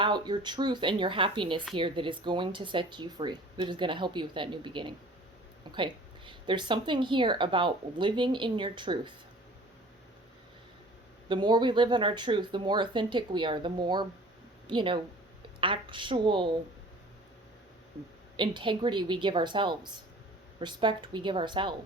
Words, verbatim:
out your truth and your happiness here that is going to set you free, that is going to help you with that new beginning. Okay, there's something here about living in your truth. The more we live in our truth, the more authentic we are, the more, you know, actual integrity we give ourselves, respect we give ourselves.